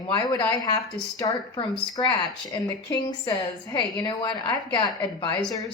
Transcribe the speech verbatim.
Why would I have to start from scratch? And the king says, hey, you know what? I've got advisors